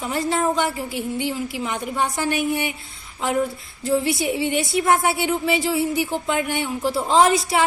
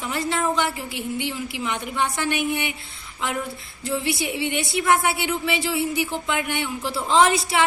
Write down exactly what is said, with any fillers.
समझना होगा, क्योंकि हिंदी उनकी मातृभाषा नहीं है। और जो विदेशी भाषा के रूप में जो हिंदी को पढ़ रहे हैं उनको तो और स्टार